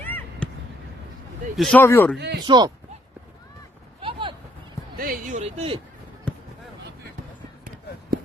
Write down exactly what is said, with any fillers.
Пішов, Юр, пішов. Ти, Юрій, ти.